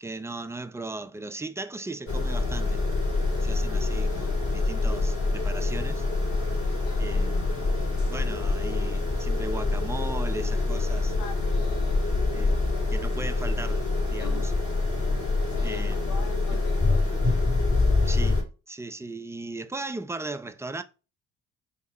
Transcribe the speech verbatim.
Que no, no he probado, pero sí, taco sí se come bastante. Se hacen así con distintas preparaciones. Eh, bueno, hay siempre guacamole, esas cosas eh, que no pueden faltar, digamos. Eh, sí, sí, sí. Y después hay un par de restaurantes